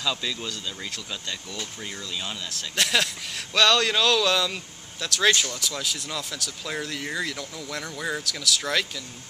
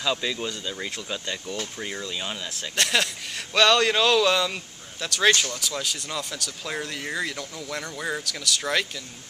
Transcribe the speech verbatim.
How big was it that Rachel got that goal pretty early on in that second half? Well, you know, um, that's Rachel. That's why she's an Offensive Player of the Year. You don't know when or where it's going to strike, and